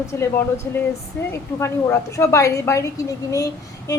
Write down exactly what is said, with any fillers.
ছেলে বড় ছেলে এসছে একটুখানি, ওরা তো সব বাইরে বাইরে কিনে কিনে